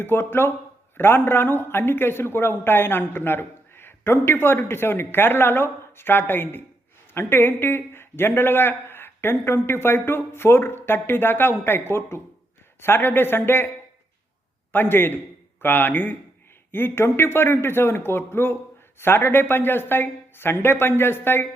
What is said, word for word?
కోర్టులో రాను రాను అన్ని కేసులు కూడా ఉంటాయని అంటున్నారు. ట్వంటీ ఫోర్ ఇంటూ సెవెన్ కేరళలో స్టార్ట్ అయింది. అంటే ఏంటి, జనరల్గా ten twenty five to four thirty దాకా ఉంటాయి కోర్టు. సాటర్డే సండే పనిచేయదు. కానీ ఈ ట్వంటీ ఫోర్ ఇంటూ సెవెన్ కోర్టులు సాటర్డే పనిచేస్తాయి, సండే పనిచేస్తాయి,